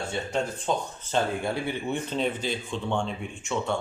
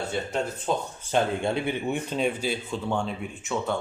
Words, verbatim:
Vəziyyətdədir. Çox səliqəli bir uyğun evdir, xudmani bir iki otaqlı.